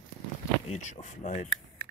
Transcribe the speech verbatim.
Age of Light.